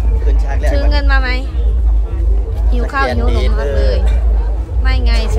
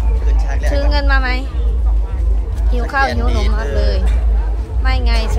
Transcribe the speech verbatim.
ถือเงินมาไหมหิวข้าวหิวหนมมากเลยไม่ไง